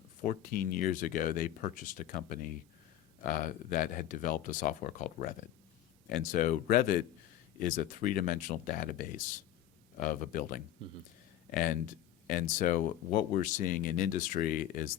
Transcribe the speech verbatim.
fourteen years ago, they purchased a company uh, that had developed a software called Revit. And so Revit is a three-dimensional database of a building. Mm-hmm. And and so what we're seeing in industry is